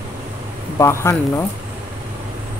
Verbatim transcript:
বাহান্ন